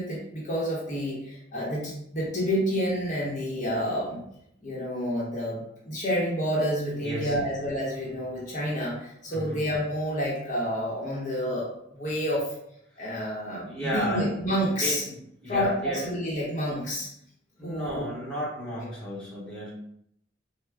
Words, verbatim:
with it because of the uh, the T- the Tibetan and the um, you know the sharing borders with India Yes. as well as you know with China. So they Hmm. are more like uh, on the way of uh, being Yeah, like monks, they yeah, they are, possibly like monks who. no, not monks also. They are